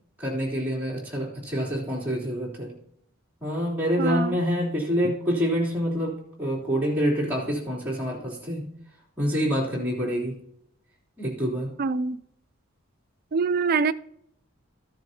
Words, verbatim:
करने के लिए हमें अच्छा अच्छे खासे स्पॉन्सर की ज़रूरत है। हाँ, मेरे ध्यान में हाँ। है पिछले कुछ इवेंट्स में मतलब अ, कोडिंग के रिलेटेड काफ़ी स्पॉन्सर्स हमारे पास थे। उनसे ही बात करनी पड़ेगी एक दो बार। हाँ। हम्म, मैंने